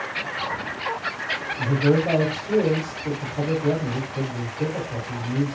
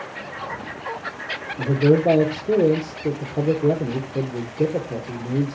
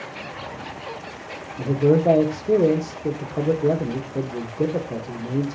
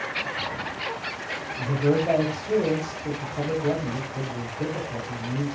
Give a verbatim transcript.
The Durga experience with the public revenue filled with difficulty means